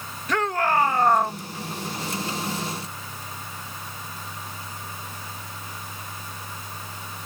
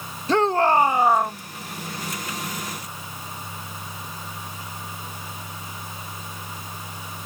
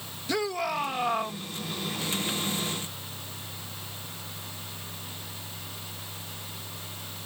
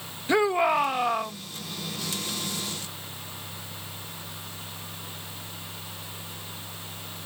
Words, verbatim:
to um